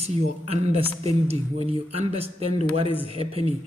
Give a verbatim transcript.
your understanding. When you understand what is happening,